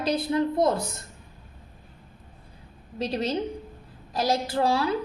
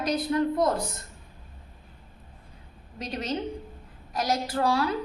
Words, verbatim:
gravitational force between electron